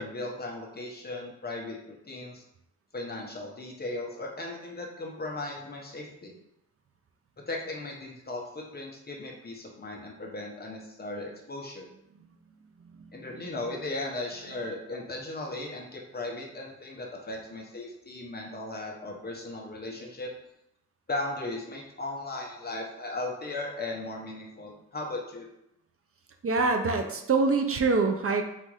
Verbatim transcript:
real-time location, private routines, financial details, or anything that compromises my safety. Protecting my digital footprints give me peace of mind and prevent unnecessary exposure. In the, you know, in the end, I share intentionally and keep private anything that affects my safety, mental health, or personal relationship. Boundaries make online life healthier and more meaningful. How about you? Yeah, that's totally true. I